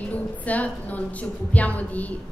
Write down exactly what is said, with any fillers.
Luz non ci occupiamo di